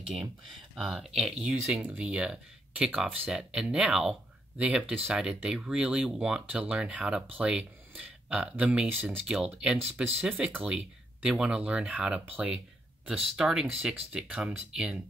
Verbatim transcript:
game uh, using the uh, kickoff set. And now they have decided they really want to learn how to play uh, the Masons Guild. And specifically, they want to learn how to play the starting six that comes in